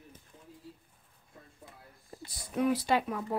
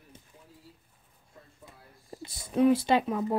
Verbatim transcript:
Let me stack my bow.